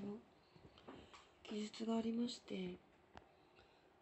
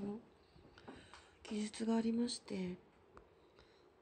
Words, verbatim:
記述がありまして、